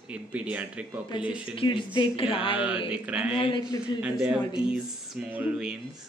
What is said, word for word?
in pediatric population. Kids, they cry. Yeah, they cry. And, like little, little and they have veins. These small veins.